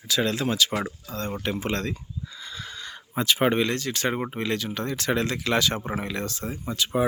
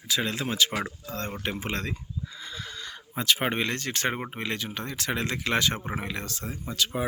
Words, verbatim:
ఇటు సైడ్ వెళ్తే మచ్చిపాడు, అది ఒక టెంపుల్, అది మచ్చిపాడు విలేజ్. ఇటు సైడ్ కూడా విలేజ్ ఉంటుంది. ఇటు సైడ్ వెళ్తే కిలాషాపురం విలేజ్ వస్తుంది. మచ్చిపాడు